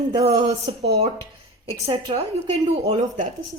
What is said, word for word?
the support, et cetera. You can do all of that. This is